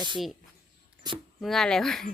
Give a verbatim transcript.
ก็สิเมื่อแล้ว